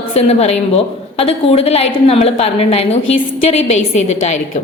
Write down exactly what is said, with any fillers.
Marks എന്ന് പറയുമ്പോൾ അത് കൂടുതലായിട്ടും നമ്മൾ പറഞ്ഞിട്ടുണ്ടായിരുന്നു ഹിസ്റ്ററി ബേസ് ചെയ്തിട്ടായിരിക്കും.